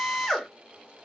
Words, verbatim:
(no speech)